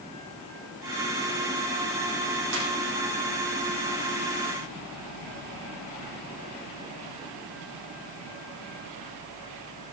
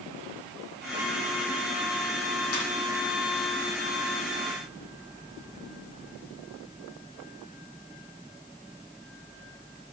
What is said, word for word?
(no speech)